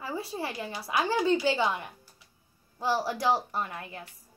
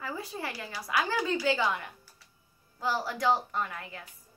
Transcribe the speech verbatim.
I wish we had young Elsa. I'm gonna be big Anna. Well, adult Anna, I guess.